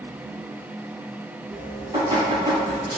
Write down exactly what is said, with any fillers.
(no speech)